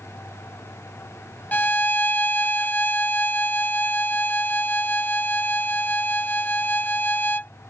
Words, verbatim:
(no speech)